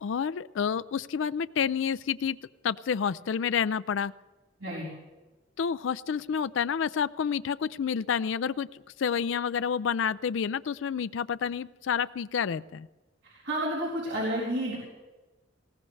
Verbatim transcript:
और अ, उसके बाद मैं टेन इयर्स की थी, त तब से हॉस्टल में रहना पड़ा। राइट। तो हॉस्टल्स में होता है ना, वैसा आपको मीठा कुछ मिलता नहीं है। अगर कुछ सेवइयाँ वगैरह वो बनाते भी है ना, तो उसमें मीठा पता नहीं, सारा फीका रहता है। हाँ, मतलब वो कुछ अलग ही